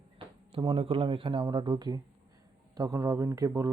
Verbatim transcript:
তো মনে করলাম এখানে আমরা ঢুকি। তখন রবিনকে বলল